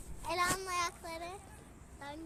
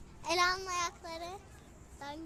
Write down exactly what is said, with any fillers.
Ela'nın ayakları.